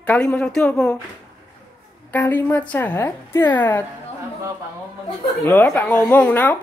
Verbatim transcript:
Kalimat satu apa? Kalimat syahadat. Loh, Pak ngomong napa?